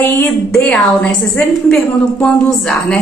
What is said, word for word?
ideal, né? Vocês sempre me perguntam quando usar, né?